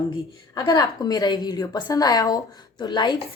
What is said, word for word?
अगर आपको मेरा ये वीडियो पसंद आया हो तो लाइक